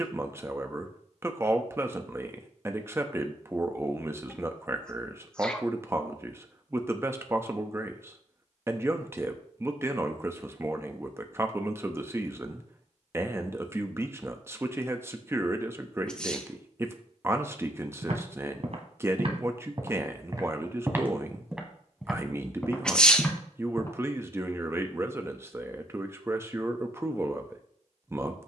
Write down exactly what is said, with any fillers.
Chipmunks, however, took all pleasantly and accepted poor old Missus Nutcracker's awkward apologies with the best possible grace. And young Tip looked in on Christmas morning with the compliments of the season and a few beech nuts which he had secured as a great dainty. If honesty consists in getting what you can while it is going, I mean to be honest. You were pleased during your late residence there to express your approval of it. Month